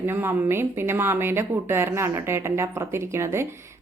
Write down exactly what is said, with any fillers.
പിന്നെ മമ്മയും പിന്നെ മാമേൻ്റെ കൂട്ടുകാരനാണ് കേട്ടോ ഏട്ടൻ്റെ അപ്പുറത്തിരിക്കുന്നത്.